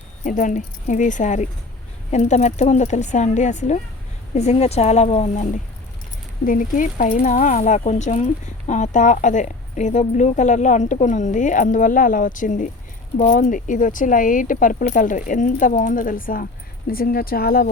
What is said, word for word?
ఇదండి, ఇది శారీ ఎంత మెత్తగా ఉందో తెలుసా అండి. అసలు నిజంగా చాలా బాగుందండి. దీనికి పైన అలా కొంచెం తా అదే ఏదో బ్లూ కలర్లో అంటుకొని ఉంది, అందువల్ల అలా వచ్చింది. బాగుంది. ఇది వచ్చి లైట్ పర్పుల్ కలర్, ఎంత బాగుందో తెలుసా, నిజంగా చాలా బాగుంది.